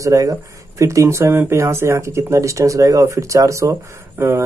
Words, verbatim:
रहेगा, फिर तीन सौ एम एम पे यहाँ से यहाँ की कितना डिस्टेंस रहेगा, और फिर चार सौ